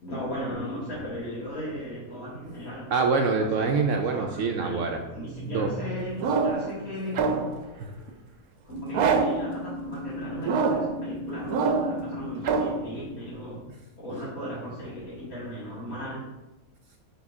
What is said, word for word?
No, bueno, no, no sé, pero yo digo de todas en general. Ah, bueno, de todas en general, bueno, sí, Naguará. Ni siquiera Do. sé, ni siquiera sé qué, como que en las plataformas de realmente encontrar esas películas, no sé, estoy pensando, no sé si en Disney o, o uno las podrá conseguir en internet normal.